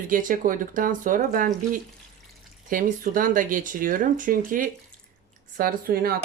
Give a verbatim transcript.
Süzgece koyduktan sonra ben bir temiz sudan da geçiriyorum. Çünkü sarı suyunu at